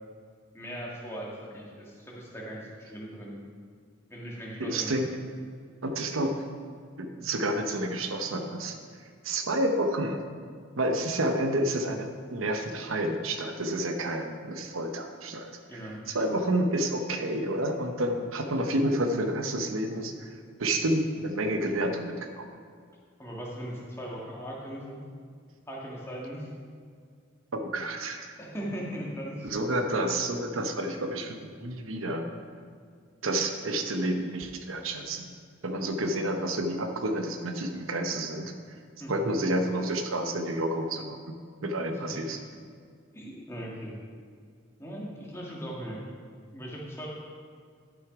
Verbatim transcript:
mehr so als wirklich ist. Ich glaube, das ist da gar nicht so schlimm drin, wenn du schon Ich entschlossen bist. denke und ich glaube, sogar wenn es eine geschlossene ist, zwei Wochen, weil es ist ja am Ende ist es eine Nervenheilanstalt. Es ist ja keine Folteranstalt. Genau. Zwei Wochen ist okay, oder? Und dann hat man auf jeden Fall für den Rest des Lebens bestimmt eine Menge gelernt und mitgenommen. Aber was, wenn es zwei Wochen Arkham, Arkham Asylum ist? Oh Gott. Dann ist Sogar das, sogar das, weil ich glaube, ich würde nie wieder das echte Leben nicht wertschätzen. Wenn man so gesehen hat, was so die Abgründe des menschlichen Geistes sind, freut man sich einfach auf der Straße in New York rumzulaufen. Mit allen Assis. okay. Ja, ich lösche es auch nicht. Aber ich habe zwar